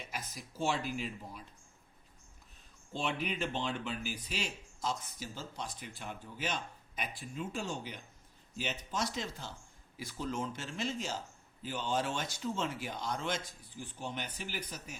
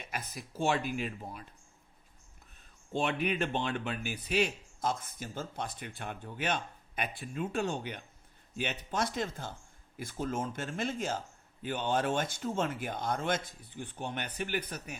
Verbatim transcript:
ऐसे coordinate bond, coordinate bond बनने से ऑक्सीजन पर पॉजिटिव चार्ज हो गया, H न्यूट्रल हो गया, ये H पॉजिटिव था, इसको लोन पेयर मिल गया, ये आर ओ एच टू बन गया, आर ओ एच, इसको हम ऐसे भी लिख सकते हैं